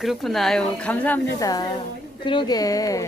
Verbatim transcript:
그렇구나. 아유, 감사합니다. 그러게.